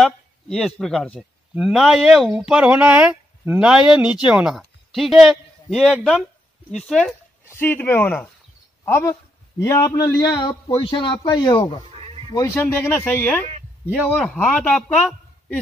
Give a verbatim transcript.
आप ये इस प्रकार से, ना ये ऊपर होना है ना ये नीचे होना है, ठीक है, ये एकदम इससे सीध में होना। अब ये आपने लिया, अब पोजीशन आपका ये होगा, पोजीशन देखना सही है ये, और हाथ आपका